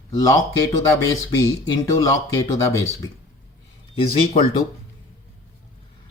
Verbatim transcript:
log k to the base b into log k to the base b is equal to